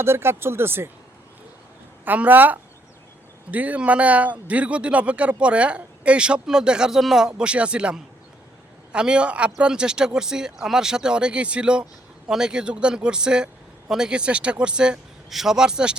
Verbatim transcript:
আমাদের কাজ চলতেছে। আমরা মানে দীর্ঘদিন অপেক্ষার পরে এই স্বপ্ন দেখার জন্য বসে আছিলাম। আমিও আপ্রাণ চেষ্টা করছি, আমার সাথে অনেকেই ছিল, অনেকে যোগদান করছে, অনেকেই চেষ্টা করছে, সবার চেষ্টা